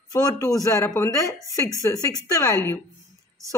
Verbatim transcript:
four twos are அப்போ வந்து six sixth value.